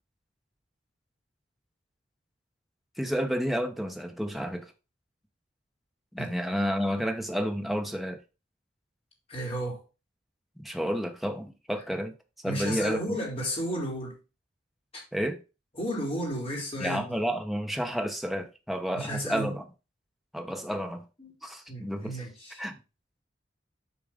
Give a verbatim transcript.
في سؤال بديهي أوي أنت ما سألتوش على فكرة. يعني أنا أنا مكانك أسأله من أول سؤال. ايه هو؟ مش هقول لك طبعا، فكر أنت، سؤال مش بديهي أوي. هسألهولك بس قوله قوله. إيه؟ قوله قوله ايه يا عم السؤال؟ لا، مش هحرق السؤال، مش هبقى هسأله هسأله. أنا. هبقى أسأله أنا. م- ماشي.